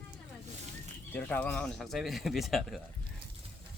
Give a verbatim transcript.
तेरो टाउकोमा आउन सक्छ है विचार